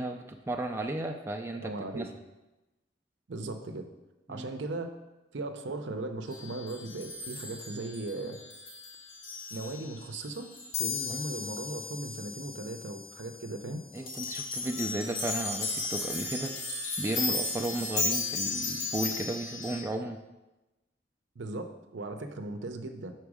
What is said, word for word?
بتتمرن عليها، فهي انت تتمرن عليها. بتتمثل. بالظبط كده. عشان كده في اطفال، خلي بالك بشوفهم انا دلوقتي، بقت في حاجات زي نوادي متخصصه في ان هم يمرنوا الاطفال من سنتين وثلاثه وحاجات كده، فاهم؟ ايوه كنت شفت فيديو زي ده فعلا على تيك توك قبل كده، بيرموا الاطفال وهم صغيرين في البول كده ويسيبوهم يعوموا. بالظبط. وعلى فكره ممتاز جدا.